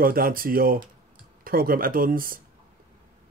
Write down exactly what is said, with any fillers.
Go down to your program add-ons,